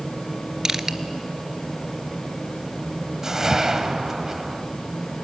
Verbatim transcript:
(no speech)